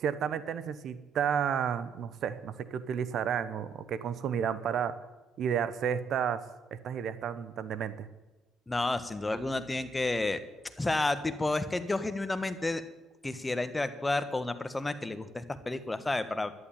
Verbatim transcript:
ciertamente necesita, no sé, no sé qué utilizarán o, o qué consumirán para idearse estas, estas ideas tan, tan dementes. No, sin duda alguna tienen que, o sea, tipo, es que yo genuinamente quisiera interactuar con una persona que le guste estas películas, ¿sabes? Para